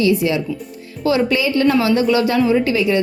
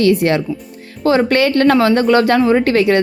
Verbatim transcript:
ஈஸியாக இருக்கும். இப்போ ஒரு பிளேட்டில் நம்ம வந்து குலோப் ஜாமுன் உருட்டி வைக்கிறது